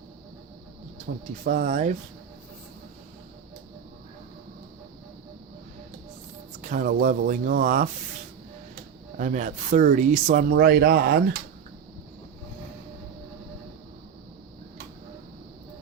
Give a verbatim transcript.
twenty-five. It's kind of leveling off. I'm at thirty, so I'm right on.